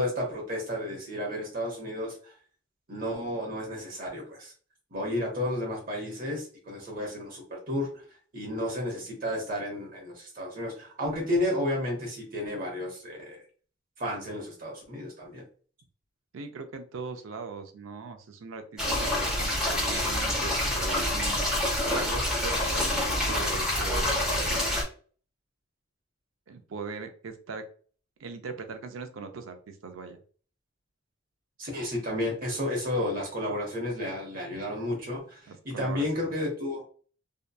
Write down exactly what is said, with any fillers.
esta protesta de decir, a ver, Estados Unidos no, no es necesario, pues. Voy a ir a todos los demás países y con eso voy a hacer un super tour y no se necesita estar en, en los Estados Unidos. Aunque tiene, obviamente sí tiene varios eh, fans en los Estados Unidos también. Sí, creo que en todos lados, ¿no? O sea, es un artista el poder que está, el interpretar canciones con otros artistas, vaya. Sí, sí, también. Eso, eso, las colaboraciones le, le ayudaron mucho. Las y también creo que tuvo,